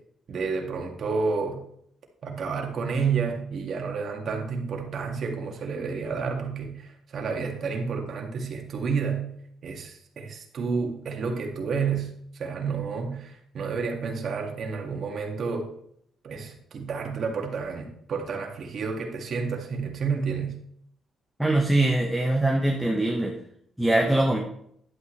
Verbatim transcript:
de de pronto acabar con ella y ya no le dan tanta importancia como se le debería dar, porque, o sea, la vida es tan importante si es tu vida, es, es tú, es lo que tú eres, o sea, no, no deberías pensar en algún momento, pues, quitártela por tan, por tan afligido que te sientas, ¿sí? ¿Sí me entiendes? Bueno, sí, es, es bastante entendible. Y ahora que lo, com-